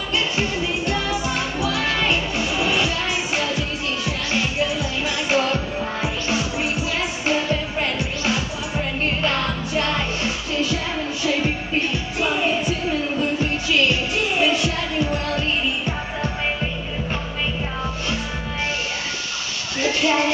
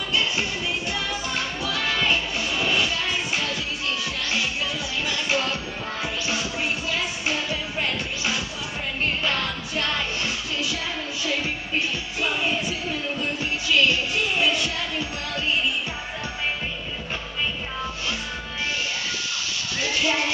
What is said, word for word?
Yeah.